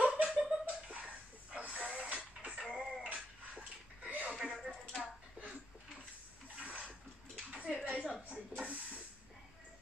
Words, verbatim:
可以拍小吃店。